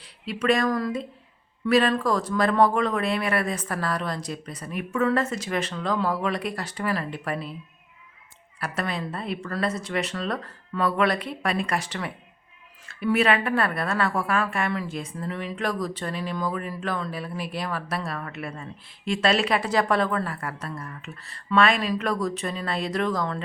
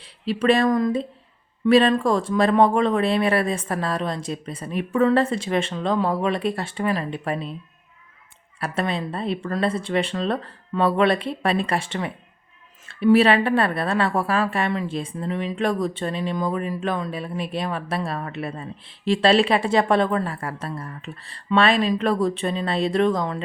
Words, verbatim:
ఇప్పుడేముంది మీరు అనుకోవచ్చు, మరి మగవాళ్ళు కూడా ఏమి ఎరగదీస్తున్నారు అని చెప్పేసి అని. ఇప్పుడున్న సిచ్యువేషన్లో మగవాళ్ళకి కష్టమేనండి పని, అర్థమైందా? ఇప్పుడున్న సిచ్యువేషన్లో మగవాళ్ళకి పని కష్టమే. మీరు అంటున్నారు కదా, నాకు ఒక ఆమె కామెంట్ చేసింది, నువ్వు ఇంట్లో కూర్చొని నీ మొగుడు ఇంట్లో ఉండేలకు నీకేం అర్థం కావట్లేదని. ఈ తల్లికి ఎట్ట చెప్పాలో కూడా నాకు అర్థం కావట్లేదు. మా ఆయన ఇంట్లో కూర్చొని నా ఎదురుగా ఉండే